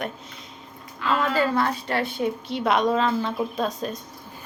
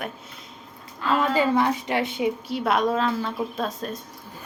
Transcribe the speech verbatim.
আমাদের master chef কি ভালো রান্না করতেছে।